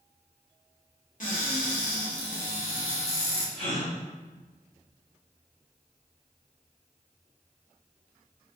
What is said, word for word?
(no speech)